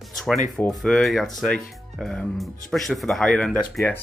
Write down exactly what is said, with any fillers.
twenty-four thirty, I'd say, um, especially for the higher end S P S.